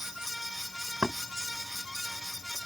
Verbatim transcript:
(no speech)